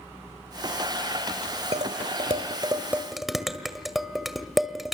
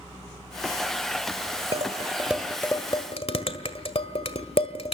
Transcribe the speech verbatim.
(no speech)